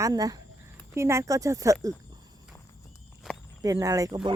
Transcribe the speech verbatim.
อันนะพี่นัทก็จะสะอึกเป็นอะไรก็บอก